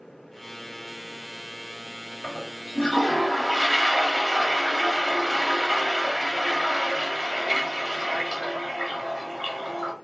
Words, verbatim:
(no speech)